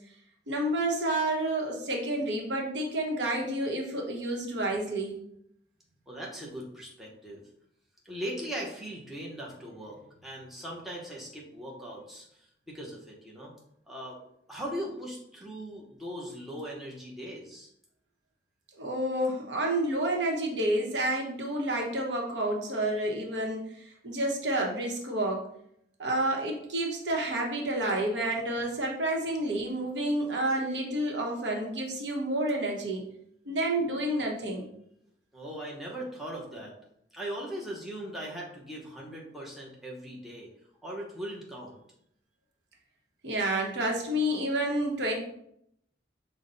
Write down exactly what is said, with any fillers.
Numbers are uh, secondary, but they can guide you if used wisely. Well, that's a good perspective. Lately, I feel drained after work, and sometimes I skip workouts because of it, you know? Uh, how do you push through those low energy days? Oh, on low energy days, I do lighter workouts or even just a brisk walk. Uh, it keeps the habit alive, and uh, surprisingly, moving a little often gives you more energy than doing nothing. Oh, I never thought of that. I always assumed I had to give one hundred percent every day, or it wouldn't count. Yeah, trust me, even twenty